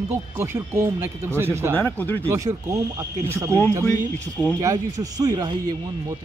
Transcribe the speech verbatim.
गो कशुर कौम न कि तुम से रिश्ता ना कुदरती कशुर कौम अत्ते सब कौम कोई इछु कौम क्या जी सु सुई रहा है ये वन मोत